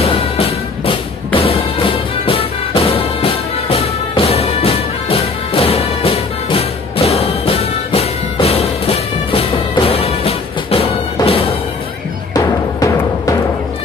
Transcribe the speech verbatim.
(no speech)